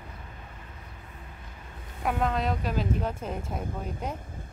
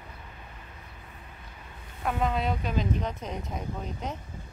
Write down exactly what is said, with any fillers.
까망아, 여기 오면 네가 제일 잘 보이대?